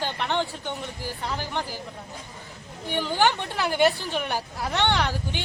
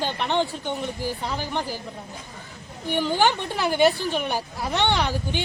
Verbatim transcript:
பணம் வச்சிருக்கவங்களுக்கு சாதகமாக செயல்படுறாங்க. இது முகாம் போட்டு நாங்கள் வேஸ்ட்டுன்னு சொல்லலை, அதான் அதுக்குரிய